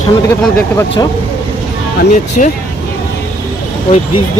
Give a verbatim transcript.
সামনে থেকে তোমরা দেখতে পাচ্ছ আমি হচ্ছে ওই ব্রিজ